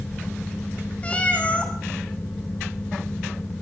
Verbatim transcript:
(no speech)